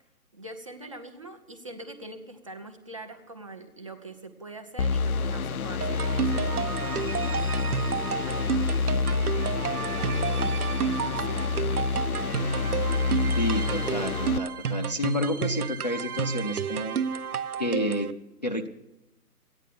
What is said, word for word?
Yo siento lo mismo y siento que tienen que estar muy claros como lo que se puede hacer y lo que no se puede hacer. Sí, total, total, total. Sin embargo, pues siento que hay situaciones como que, que